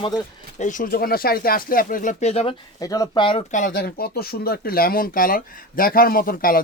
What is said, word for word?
আমাদের এই সূর্যকন্যা শাড়িতে আসলে আপনি এগুলো পেয়ে যাবেন। এটা হলো প্যারট কালার, দেখেন কত সুন্দর একটি লেমন কালার, দেখার মতন কালার।